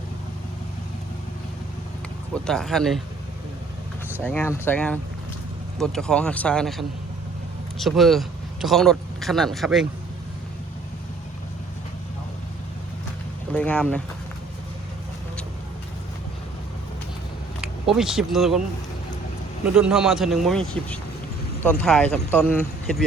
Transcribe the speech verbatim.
โคตะคันนี้สายงานสายงานรถเจ้าของหักซ้ายนะคันซูเปอร์เจ้าของรถคันนั้นครับเองก็เลยงามเนี่ยโอ้มีคลิปนึงคนนุ่นๆเข้ามาเธอหนึ่งว่ามีคลิปตอนถ่ายตอนเฮ็ด